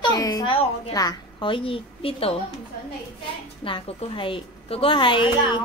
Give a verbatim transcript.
都唔使我嘅。嗱，可以呢度。嗱，哥哥係哥哥係。